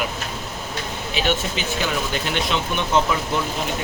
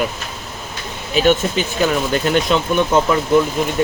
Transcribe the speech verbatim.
এটা হচ্ছে পিচ কালারের মধ্যে, এখানে সম্পূর্ণ কপার গোল্ড জড়িত